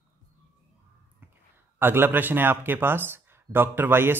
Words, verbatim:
अगला प्रश्न है आपके पास, डॉक्टर वाई एस